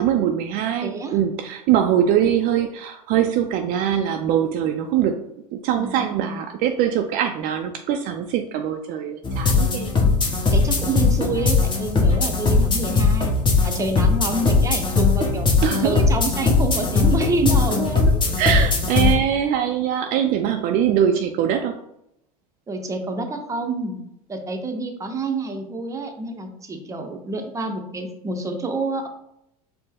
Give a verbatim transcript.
mười một, mười hai. Ừ. Nhưng mà hồi tôi đi hơi hơi su cà na là bầu trời nó không được trong xanh bà. Thế tôi chụp cái ảnh nào nó cứ xám xịt cả bầu trời là chán. Okay. Thế chắc cũng nên xui đấy, tại vì nhớ là tôi đi tháng mười hai à, trời nắng nóng mình cái ảnh cùng và kiểu từ trong xanh không có tí mây nào. Ê hay nha. Ê thế bà có đi đồi chè Cầu Đất không? Đồi chè Cầu Đất đó không? Đợt đấy tôi đi có hai ngày thôi ấy, nên là chỉ kiểu lượn qua một cái một số chỗ